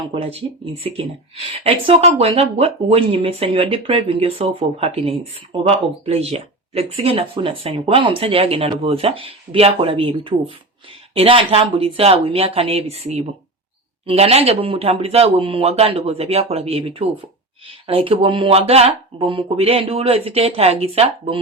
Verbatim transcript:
Nkolachi insikina. Eksoka gwenga gwe when you message you are depriving yourself of happiness over of pleasure. Like sigena funa sanyo kubanga omusajja yagenda lobooza byakola bye bituufu. Era ntambulizaawe emyaka n'ebisiibo. Nga nange bumutambulizaawe muwaga ndobooza byakola bye bituufu. Like bwe muwaga bwe mukubira enduulu eziteetaagisa